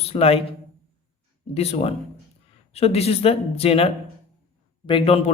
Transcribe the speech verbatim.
like this one. So this is the genre breakdown